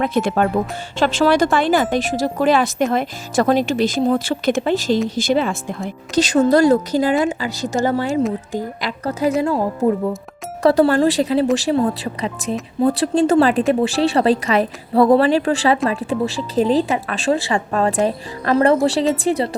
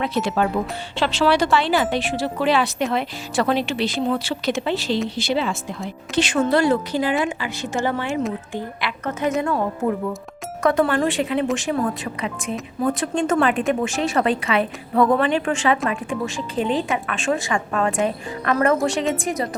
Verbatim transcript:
আমরা খেতে পারবো। সব সময় তো পাই না, তাই সুযোগ করে আসতে হয়, যখন একটু বেশি মহোৎসব খেতে পাই সেই হিসেবে আসতে হয়। কি সুন্দর লক্ষ্মীনারায়ণ আর শীতলা মায়ের মূর্তি, এক কথায় যেন অপূর্ব। কত মানুষ এখানে বসে মহোৎসব খাচ্ছে। মহোৎসব কিন্তু মাটিতে বসেই সবাই খায়, ভগবানের প্রসাদ মাটিতে বসে খেলেই তার আসল স্বাদ পাওয়া যায়। আমরাও বসে গেছি, যত